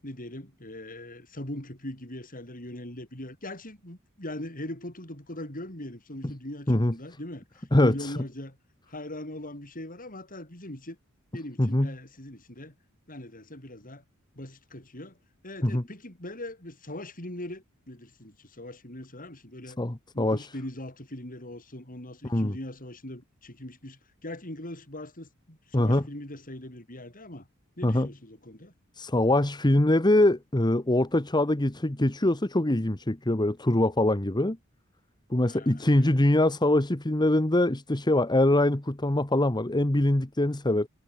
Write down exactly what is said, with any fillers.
ne diyelim e, sabun köpüğü gibi eserlere yönelilebiliyor. Gerçi yani Harry Potter'da bu kadar gömmeyelim. Sonuçta dünya Hı hı. çapında değil mi? Evet. Milyonlarca hayranı olan bir şey var ama tabii bizim için, benim Hı için hı. ve sizin için de zannedersem biraz daha basit kaçıyor. Evet, Hı evet. hı. Peki böyle bir savaş filmleri nedir sizin için? Savaş filmleri sever misiniz? Böyle Sa- Savaş. uçak denizaltı filmleri olsun. Ondan sonra İkinci Hı. Dünya Savaşı'nda çekilmiş bir... Gerçi Inglourious Basterds Hı savaş hı. filmi de sayılabilir bir yerde ama Hı ne hı. düşünüyorsunuz o konuda? Savaş filmleri e, orta çağda geçe- geçiyorsa çok ilgimi çekiyor, böyle Truva falan gibi. Bu Ha, mesela İkinci evet. Dünya Savaşı filmlerinde işte şey var, Er Ryan'ı kurtarma falan var. En bilindiklerini severim.